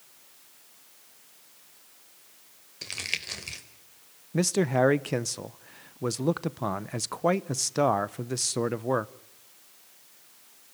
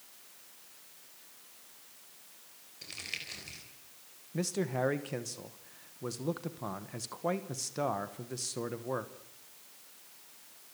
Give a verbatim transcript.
Mister Harry Kinsell was looked upon as quite a star for this sort of work.